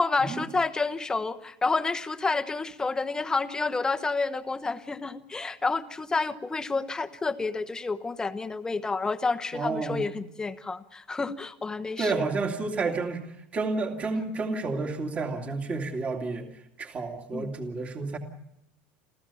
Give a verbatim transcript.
我把蔬菜蒸熟，然后那蔬菜的蒸熟的那个汤汁又流到下面的公仔面那里，然后蔬菜又不会说太特别的，就是有公仔面的味道，然后这样吃他们说也哦，很健康，我还没对，好试。像蔬菜蒸蒸的蒸蒸熟的蔬菜好像确实要比炒和煮的蔬菜